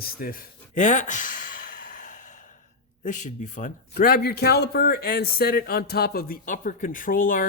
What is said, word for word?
Stiff. Yeah. This should be fun. Grab your caliper and set it on top of the upper control arm.